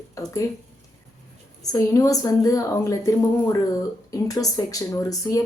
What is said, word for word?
Okay. So universe வந்து அவங்கள திரும்பவும் ஒரு இன்ட்ரோஸ்பெக்ஷன், ஒரு சுய